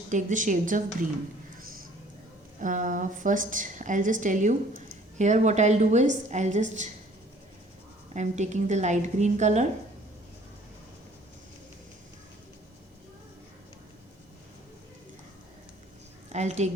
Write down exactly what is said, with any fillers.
take the shades of green. Uh, first I'll just tell you here what I'll do is I'll just I'm taking the light green color. I'll take